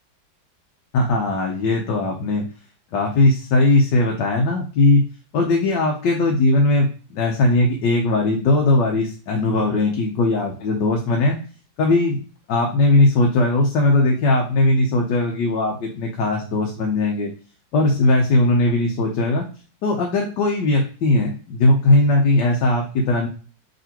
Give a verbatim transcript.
हाँ, ये तो आपने काफ़ी सही से बताया ना कि और देखिए आपके तो जीवन में ऐसा नहीं है कि एक बारी, दो दो बारी स अनुभव रहे हैं कि कोई आपके जो दोस्त बने, कभी आपने भी नहीं सोचा होगा उस समय तो देखिए आपने भी नहीं सोचा होगा कि वो आपके इतने ख़ास दोस्त बन जाएँगे और स वैसे उन्होंने भी नहीं सोचा होगा। तो अगर कोई व्यक्ति है, जो कहीं न कहीं ऐसा आपकी तरह